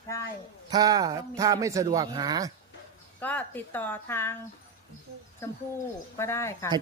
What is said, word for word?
ใช่ถ้าถ้าไม่สะดวกหาก็ติดต่อทางชมพู่ก็ได้ค่ะ